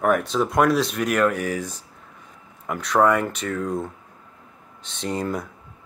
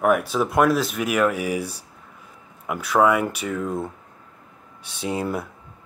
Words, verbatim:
Alright, so the point of this video is I'm trying to seem